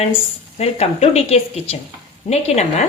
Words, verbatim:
Friends, welcome to decays kitchen. இன்னைக்கு நம்ம